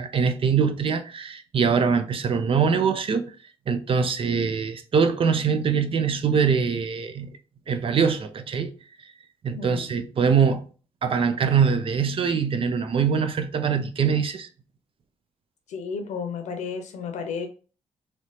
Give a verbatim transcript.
en esta industria y ahora va a empezar un nuevo negocio. Entonces, todo el conocimiento que él tiene es súper eh, es valioso, ¿cachai? Entonces, podemos apalancarnos desde eso y tener una muy buena oferta para ti. ¿Qué me dices? Sí, pues me parece, me parece.